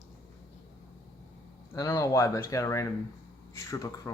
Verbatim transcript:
I don't know why, but I just got a random strip of chrome.